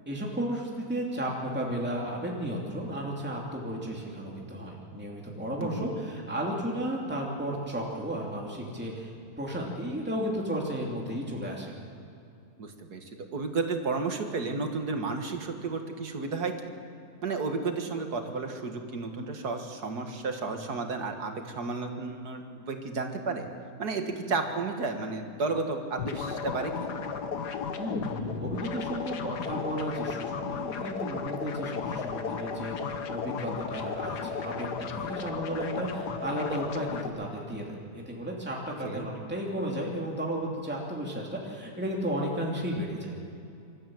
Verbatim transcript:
এসব কর্মসূচিতে চাপ মোকাবেলা, আবেগ নিয়ন্ত্রণ আর হচ্ছে আত্মপরিচয় শেখানো কিন্তু হয়। নিয়মিত পরামর্শ, আলোচনা, তারপর চক্র আর মানসিক যে প্রশান্তি এটাও কিন্তু চর্চা এর মধ্যেই চলে আসে। বুঝতে পেরেছি। তো অভিজ্ঞদের পরামর্শ পেলে নতুনদের মানসিক শক্তি করতে কি সুবিধা হয় কি? মানে অভিজ্ঞদের সঙ্গে কথা বলার সুযোগ কি নতুনটা সহজ সমস্যা, সহজ সমাধান আর আবেগ সামলানোর উপায় কি জানতে পারে? মানে এতে কি চাপ কমে যায়? মানে দলগত আত্মবিশ্বাসটা বাড়ে কি? হুম, অভিজ্ঞতার সঙ্গে কথা বলার যে সুযোগটা, এটা কিন্তু নতুনদের যে সমস্যা সমাধানের যে অভিজ্ঞতাটা আছে, আবেগটা, এটা সামলানোর একটা আলাদা উপায় কিন্তু তাদের দিয়ে দেয়। এতে করে চাপটা তাদের অনেকটাই কমে যায় এবং দলগত যে আত্মবিশ্বাসটা, এটা কিন্তু অনেকাংশেই বেড়ে যায়।